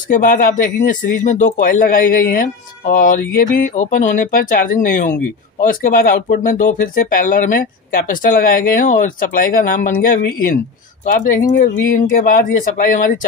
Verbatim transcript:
उसके बाद आप देखेंगे सीरीज में दो कॉइल लगाई गई हैं और ये भी ओपन होने पर चार्जिंग नहीं होंगी। और इसके बाद आउटपुट में दो फिर से पैरेलल में कैपेसिटर लगाए गए हैं और सप्लाई का नाम बन गया वी इन। तो आप देखेंगे वी इन के बाद ये सप्लाई हमारी